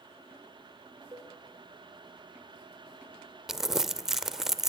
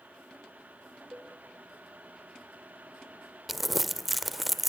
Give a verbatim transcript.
(no speech)